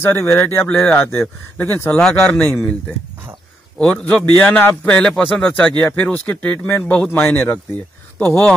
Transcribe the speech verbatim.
सारी वैरायटी आप ले आते हो लेकिन सलाहकार नहीं मिलते। हाँ। और जो बियाना आप पहले पसंद अच्छा किया फिर उसकी ट्रीटमेंट बहुत मायने रखती है। तो हो